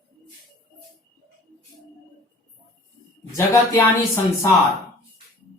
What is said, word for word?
जगत यानी संसार,